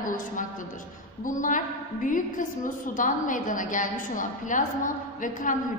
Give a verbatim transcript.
oluşmaktadır. Bunlar büyük kısmı sudan meydana gelmiş olan plazma ve kan hücreleri.